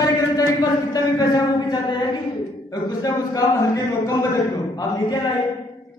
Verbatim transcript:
कर्मचारी के पास कितना भी पैसा है वो भी चाहते हैं कि कुछ ना कुछ काम हल्के कम बजट में आप लेके आए।